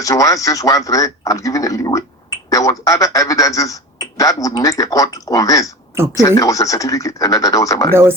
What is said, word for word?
one six one three, I'm giving a leeway. There was other evidences that would make a court convinced okay. that there was a certificate and that there was a marriage. There was